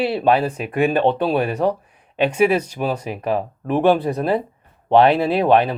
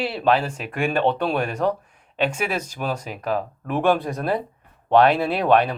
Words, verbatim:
마이너스 일. 근데 어떤 거에 대해서 x에 대해서 집어넣었으니까 로그 함수에서는 y는 일, y는